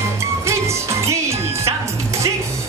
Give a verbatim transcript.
いち、に、さん、し。